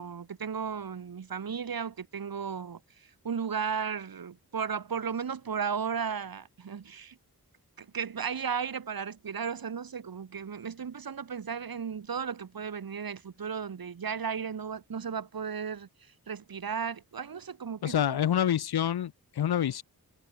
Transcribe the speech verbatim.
que tengo mi familia o que tengo un lugar, por, por lo menos por ahora, que hay aire para respirar, o sea, no sé, como que me, me estoy empezando a pensar en todo lo que puede venir en el futuro, donde ya el aire no va- no se va a poder respirar. Ay, no sé, como O que sea, es eso, una visión, es una visión